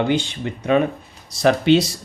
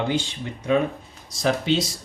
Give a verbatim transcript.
विष वितरण सरपीस